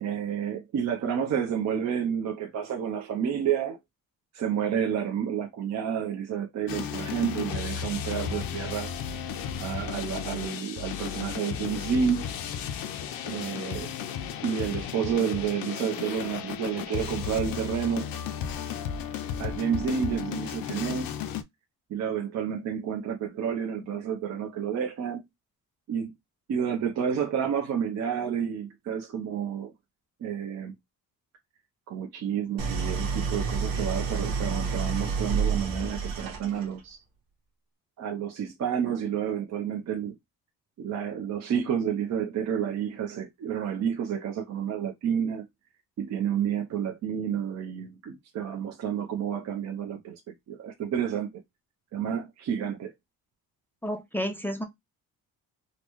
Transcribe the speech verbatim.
Eh, y la trama se desenvuelve en lo que pasa con la familia. Se muere la, la cuñada de Elizabeth Taylor, por ejemplo, y le deja un pedazo de tierra a, a la, al, al personaje de James Dean. Eh, y el esposo de, de Elizabeth Taylor en la película le quiere comprar el terreno a James Dean, James Dean dice que no, y luego eventualmente encuentra petróleo en el pedazo de terreno que lo dejan. Y, y durante toda esa trama familiar y, ¿sabes? Como... Eh, como chismes y ese tipo de cosas que van, que van mostrando la manera en la que tratan a los a los hispanos, y luego eventualmente el, la, los hijos de Elizabeth Taylor, la hija se, bueno, el hijo se casa con una latina y tiene un nieto latino, y te van mostrando cómo va cambiando la perspectiva. Está interesante, se llama Gigante. Ok, sí es